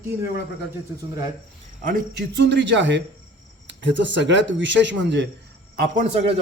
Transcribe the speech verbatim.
तीन वेगवेगळ्या प्रकारचे चिचुंद्रे आहेत. आणि चिचुंद्री जे आहे ह्याचं सगळ्यात विशेष म्हणजे आपण सगळ्या